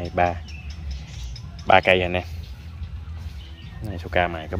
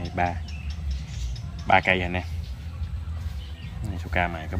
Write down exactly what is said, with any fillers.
ba ba cây anh em. Này số cam này